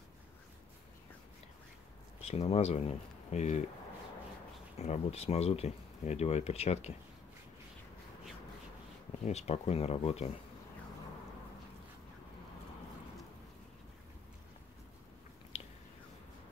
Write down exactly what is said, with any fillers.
После намазывания и работы с мазутой я одеваю перчатки и спокойно работаю.